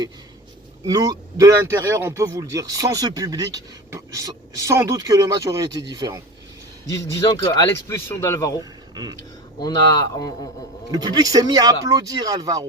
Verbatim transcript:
nous, de l'intérieur, on peut vous le dire, sans ce public, sans doute que le match aurait été différent. Dis, disons qu'à l'expulsion d'Alvaro, mm. on a... On, on, on, le public s'est mis voilà. à applaudir Alvaro.